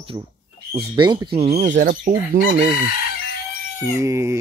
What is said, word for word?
Os bem pequenininhos era pulguinha mesmo. E